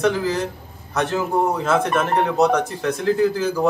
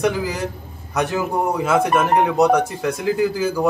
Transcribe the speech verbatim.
लिए हाजियों को यहाँ से जाने के लिए बहुत अच्छी फैसिलिटी होती है।